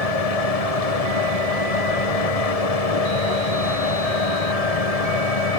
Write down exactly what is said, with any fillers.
(no speech)